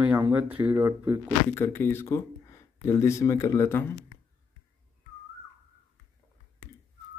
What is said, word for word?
मैं आऊँगा three dot पे कॉपी करके इसको जल्दी से मैं कर लेता हूँ।